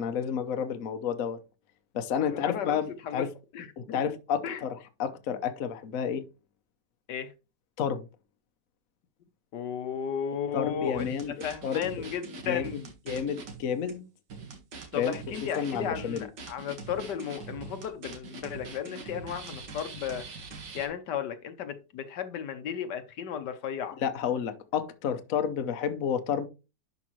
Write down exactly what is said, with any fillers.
انا لازم اجرب الموضوع دوت. بس انا انت عارف انا نفسي بقى، انت عارف اتحمست. انت عارف اكتر اكتر اكله بحبها ايه؟ ايه؟ طرب. الطرب يا اوه انت مان، الطرب فهمان جدا. جامد جامد جامد. طب فاهم؟ احكي لي خصوصا احكي مع لي عن البشاميل. عن الطرب الم- المفضل بالنسبه لك، لان في انواع من الطرب. يعني انت هقول لك، انت بت... بتحب المنديل يبقى تخين ولا رفيع؟ لا، هقول لك اكتر طرب بحبه هو طرب